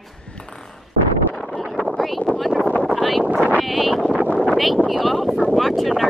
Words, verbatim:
Had a great, wonderful time today. Thank you all for watching our